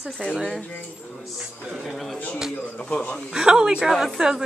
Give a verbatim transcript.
Taylor. Holy crap, it's so